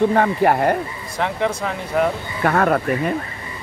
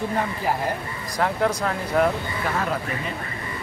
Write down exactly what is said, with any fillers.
नाम क्या है? शंकर सानी सर। कहाँ रहते हैं?